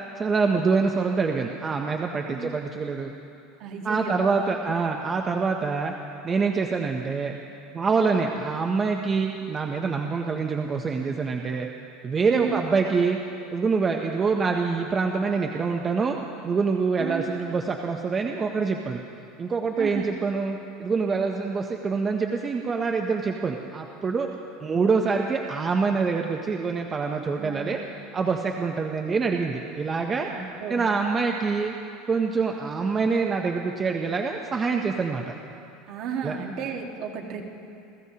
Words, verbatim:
చాలా మృదువైన స్వరంతో అడిగాను. ఆ అమ్మాయి అట్లా పట్టించే పట్టించుకోలేదు. ఆ అయ్యయ్యో! తర్వాత ఆ! ఆ తర్వాత నేనేం చేశానంటే, కావాలని ఆ అమ్మాయికి నా మీద నమ్మకం కలిగించడం కోసం ఏం చేశానంటే, వేరే ఒక అబ్బాయికి ఇదిగో నువ్వు ఇదిగో నాది ఈ ప్రాంతమే నేనిక్కడే ఉంటాను. ఇదిగో నువ్వు వెళ్ళాల్సిన బస్సు అక్కడొస్తదని ఒకడికి చెప్పాను. ఇంకొకడితో ఏం ఆహా! చెప్పాను, ఇదిగో నువ్వు వెళ్ళాల్సిన బస్సు ఇక్కడుందని చెప్పేసి ఇంకో అలా ఇద్దరికి చెప్పాను. అప్పుడు మూడోసారికి ఆ అమ్మాయి నా దగ్గరికొచ్చి, ఇదిగో నేను పలానా చోటెళ్ళాలి. ఆ బస్సు ఎక్కడుంటదండి అని అడిగింది. ఇలాగా ఓహో! నేను ఆ అమ్మాయికి కొంచెం ఆ అమ్మాయినే నా దగ్గరకొచ్చి అడిగేలాగా సహాయం చేశానన్నమాట. ఆహా! ఇలా అంటే ఒక ట్రిక్